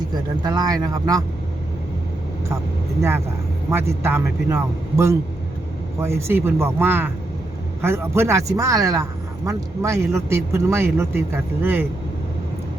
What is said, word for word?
ที่เกิดอันตรายนะครับเนาะครับเป็นยากอะมาติดตามให้พี่น้องเบิ้งพอเอฟซีเพิ่นบอกมาเพิ่นอาจสิมาเลยล่ะมันไม่เห็นรถติดเพิ่นไม่เห็นรถติดกันเลย